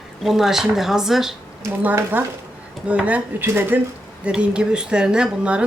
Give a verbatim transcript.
Bunlar şimdi hazır. Bunları da böyle ütüledim. Dediğim gibi üstlerine bunların